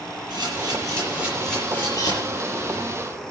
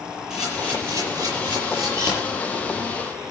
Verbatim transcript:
(no speech)